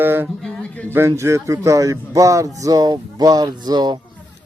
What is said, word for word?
Będzie tutaj bardzo, bardzo